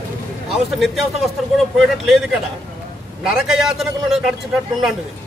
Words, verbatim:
అవసరం నిత్యావసర వస్తువులు కూడా పోయేటట్టు లేదు కదా, నరక యాతనకు నడిచేటట్టు ఉండండి.